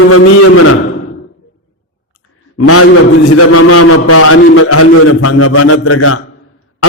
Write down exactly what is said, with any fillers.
mamiyya mana maayu kunsidama mama pa ani mag ahalo na pangaba natraga